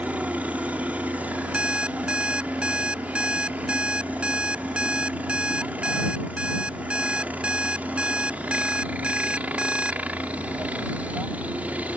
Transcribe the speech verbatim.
(no speech)